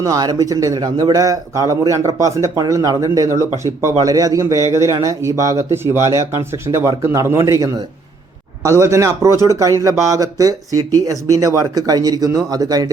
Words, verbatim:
ഒന്നും ആരംഭിച്ചിട്ടുണ്ടായിരുന്നില്ല. അന്ന് ഇവിടെ കാളമുറി അണ്ടർപാസിൻ്റെ പണികൾ നടന്നിട്ടുണ്ടായിരുന്നുള്ളൂ. പക്ഷേ ഇപ്പോൾ വളരെയധികം വേഗതയിലാണ് ഈ ഭാഗത്ത് ശിവാലയ കൺസ്ട്രക്ഷൻ്റെ വർക്ക് നടന്നുകൊണ്ടിരിക്കുന്നത്. അതുപോലെ തന്നെ അപ്രോച്ചോട് കഴിഞ്ഞിട്ടുള്ള ഭാഗത്ത് സി ടി എസ് ബിൻ്റെ വർക്ക് കഴിഞ്ഞിരിക്കുന്നു. അത് കഴിഞ്ഞിട്ട്